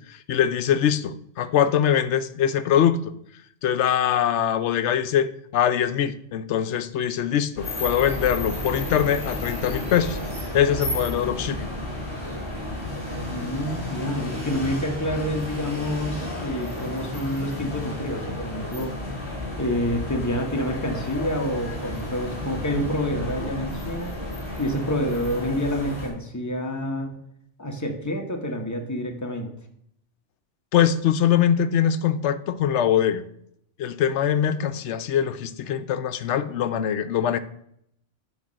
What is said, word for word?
y les dices, listo, ¿a cuánto me vendes ese producto? Entonces la bodega dice a diez mil, entonces tú dices, listo, puedo venderlo por internet a treinta mil pesos. Ese es el modelo de dropshipping. Lo que no me queda claro es, digamos, eh, cómo son los tipos de entregas. Por ejemplo, eh, te envían a ti la mercancía o como que hay un proveedor en China y ese proveedor envía la mercancía hacia el cliente o te la envía a ti directamente. Pues tú solamente tienes contacto con la bodega. El tema de mercancías y de logística internacional lo maneja, lo maneja